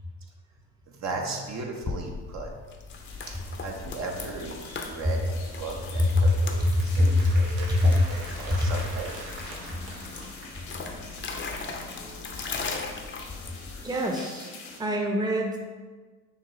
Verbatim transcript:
That's beautifully put. Have you ever read a book that took a technical subject? Yes, I read